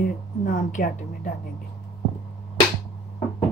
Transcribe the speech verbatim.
नान के आटे में डालेंगे।